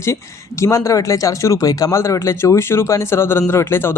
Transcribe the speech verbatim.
किमान दर भेटले चारशे रुपये, कमाल दर भेटले चोवीसशे रुपये आणि सर्वात दर भेटले चौदा